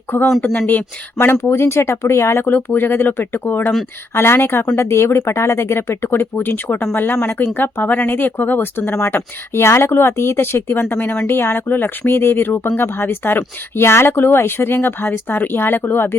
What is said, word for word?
ఎక్కువగా ఉంటుందండి. మనం పూజించేటప్పుడు యాలకులు పూజ గదిలో పెట్టుకోవడం, అలానే కాకుండా దేవుడి పటాల దగ్గర పెట్టుకొని పూజించుకోవడం వల్ల మనకు ఇంకా పవర్ అనేది ఎక్కువగా వస్తుందన్నమాట. యాలకులు అతీత శక్తివంతమైనవండి. యాలకులు లక్ష్మీదేవి రూపంగా భావిస్తారు. యాలకులు ఐశ్వర్యంగా భావిస్తారు. యాలకులు అభి